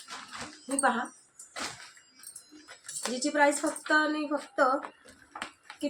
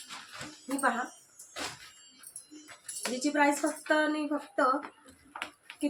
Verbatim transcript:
ही पहा, जिची प्राइस फक्त आणि फक्त